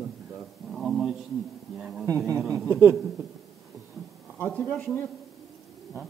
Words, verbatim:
Он мой ученик, я его тренирую. А тебя ж нет. А?